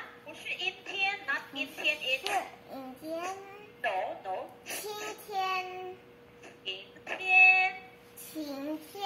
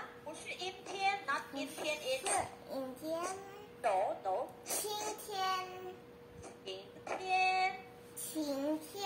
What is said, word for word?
不是阴天 ，not 阴天 ，it's 阴天。no no。晴天。晴天。晴天。